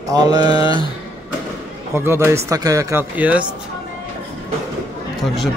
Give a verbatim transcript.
ale pogoda jest taka, jaka jest. Także